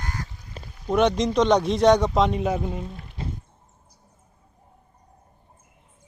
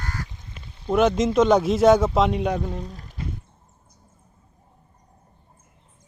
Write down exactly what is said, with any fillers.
पूरा दिन तो लग ही जाएगा पानी लागने में।